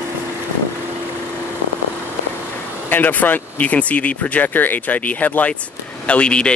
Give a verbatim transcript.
And up front, you can see the projector H I D headlights, L E D